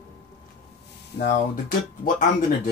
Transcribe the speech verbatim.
Now, the good, what I'm gonna do